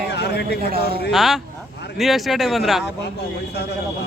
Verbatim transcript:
ಹಾ, ನೀವ್ ಎಷ್ಟು ಗಂಟೆಗೆ ಬಂದ್ರ?